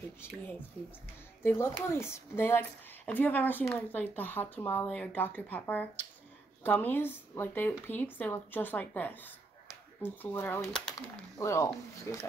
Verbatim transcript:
peeps. She hates peeps. They look really, they like, if you have ever seen like, like the Hot Tamale or Doctor Pepper gummies, like they, peeps, they look just like this. It's literally little, excuse me.